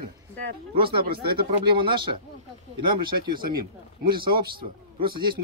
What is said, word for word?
Да. Просто-напросто. Это проблема наша, и нам решать ее самим. Мы же сообщество. Просто здесь мы